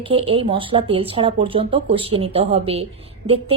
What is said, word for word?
রেখে এই মশলা তেল ছাড়া পর্যন্ত কষিয়ে নিতে হবে। দেখতে